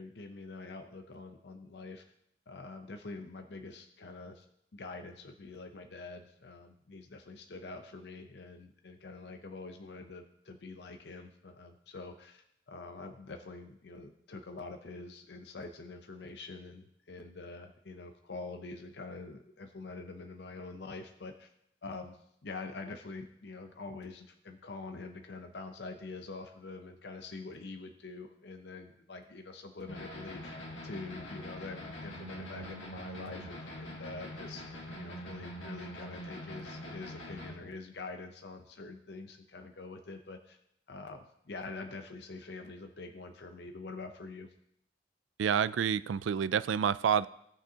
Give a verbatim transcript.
It gave me my outlook on on life. Um, definitely my biggest kinda guidance would be, like, my dad. Um, he's definitely stood out for me and and kinda, like, I've always wanted to to be like him. Um, so, um, I've definitely, you know, took a lot of his insights and information and and, uh, you know, qualities and kinda implemented them into my own life. But, um, yeah, I I definitely, you know, always am calling him to kinda bounce ideas off of him and kinda see what he would do, and then, like, you know, subliminally to, you know, then implement it back into my life and and, uh, just, you know, really really kinda take his his opinion or his guidance on certain things and kinda go with it. But, um, yeah, I'd I'd definitely say family is a big one for me, but what about for you? Yeah, I agree completely. Definitely my father